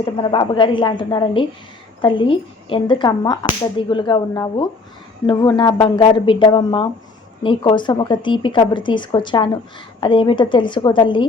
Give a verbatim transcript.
అయితే మన బాబుగారు ఇలా అంటున్నారండి, తల్లి ఎందుకమ్మా అంత దిగులుగా ఉన్నావు, నువ్వు నా బంగారు బిడ్డవమ్మా, నీ కోసం ఒక తీపి కబురు తీసుకొచ్చాను, అదేమిటో తెలుసుకో తల్లి,